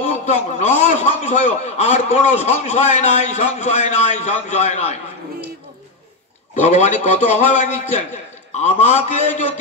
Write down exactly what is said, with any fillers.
ন সংশয়, আর কোন সংশয় নাই, সংশয় নাই, সংশয় নাই। ভগবান কত অভয় দিচ্ছেন, আমাকে যদি